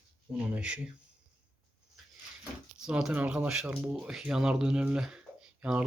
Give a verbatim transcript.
Bunun eşi. Zaten arkadaşlar bu yanar dönerle yanar